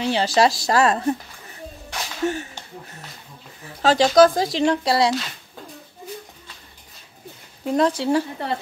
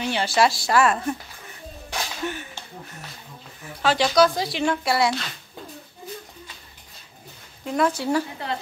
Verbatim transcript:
nhỏ xa xa họ cho có số chuyện nó cái lần thì nó chuyện nó